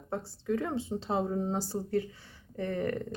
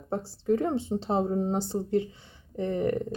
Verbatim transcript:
Bak görüyor musun tavrını nasıl bir e,